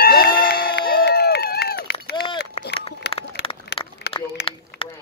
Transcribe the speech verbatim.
Joey Brown.